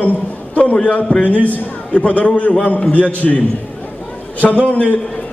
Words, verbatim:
Тому я приніс і подарую вам м'ячі. Шановні